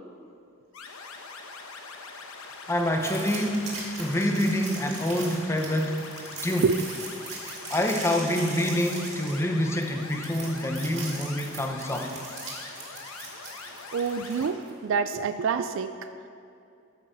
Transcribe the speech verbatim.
I'm actually rereading an old favorite, Dune. I have been meaning to revisit it before the new movie comes out. Oh, you? That's a classic.